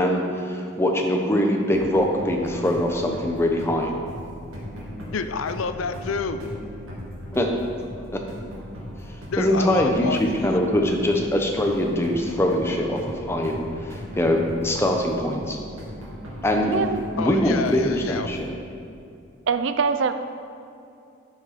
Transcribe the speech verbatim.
and watching a really big rock being thrown off something really high. Dude, I love that too. There's an entire YouTube channel which are just Australian dudes throwing shit off of high, you know, starting points. And yeah. we will yeah, binge yeah, that yeah. shit. If you guys have